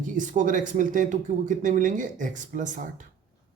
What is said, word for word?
कि इसको अगर x मिलते हैं तो q को कितने मिलेंगे, x प्लस आठ।